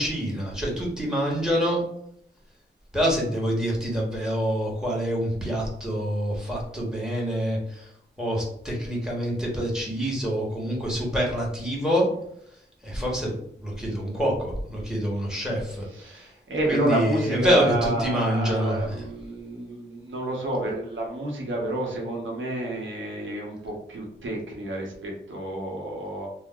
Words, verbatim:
cucina, cioè tutti mangiano, però se devo dirti davvero qual è un piatto fatto bene o tecnicamente preciso o comunque superlativo, e forse lo chiedo a un cuoco, lo chiedo a uno chef. E però la Quindi è vero che tutti musica, mangiano. mm, non lo so, per- la musica però secondo me è un po' più tecnica rispetto